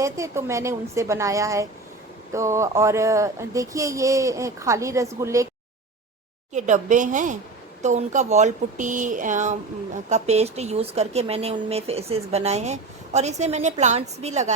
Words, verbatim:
थे तो मैंने उनसे बनाया है। तो और देखिए ये खाली रसगुल्ले के डब्बे हैं, तो उनका वॉल पुट्टी का पेस्ट यूज़ करके मैंने उनमें फेसेस बनाए हैं और इसमें मैंने प्लांट्स भी लगाए।